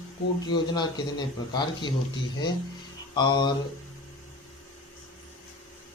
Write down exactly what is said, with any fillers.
कूट योजना कितने प्रकार की होती है और